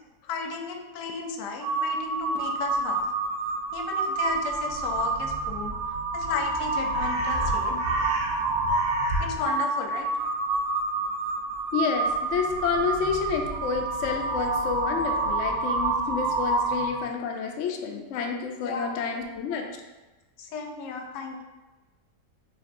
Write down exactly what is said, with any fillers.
hiding in plain sight, waiting to make us laugh. Even if they are just a sock, a spoon, a slightly judgmental shade, it's wonderful, right? Yes, this conversation it- itself was so wonderful. I think this was really fun conversation. Thank you for your Yeah, time so much. same here. Thank you.